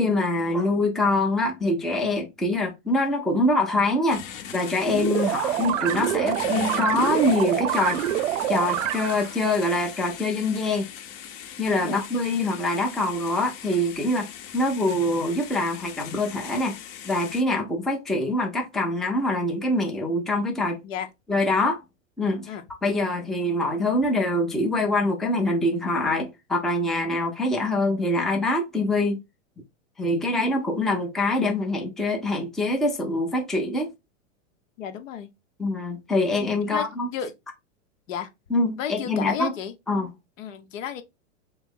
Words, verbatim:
Khi mà nuôi con á, thì trẻ em, kiểu như là, nó nó cũng rất là thoáng nha, và trẻ em họ tụi nó sẽ có nhiều cái trò trò trơ chơi, gọi là, trò chơi dân gian như là Barbie hoặc là đá cầu đồ á, thì, kiểu như là, nó vừa giúp là hoạt động cơ thể nè, và trí não cũng phát triển bằng cách cầm nắm hoặc là những cái mẹo trong cái trò Dạ. chơi đó. Ừm, Ừm. bây giờ thì mọi thứ nó đều chỉ quay quanh một cái màn hình điện thoại, hoặc là nhà nào khá giả hơn thì là iPad, ti vi. Thì cái đấy nó cũng là một cái để mình hạn chế hạn chế cái sự phát triển ấy. Dạ, đúng rồi. Ừm, thì em em Với có chưa dạ, ừm, với em chưa em kể đã á có chị ờ. Ừm, chị nói đi.